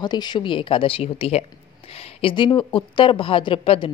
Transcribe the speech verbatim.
बहुत ही शुभ ये एकादशी होती है। इस दिन उत्तर भाद्रपद